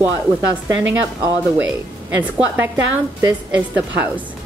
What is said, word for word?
Squat without standing up all the way. And squat back down, this is the pulse.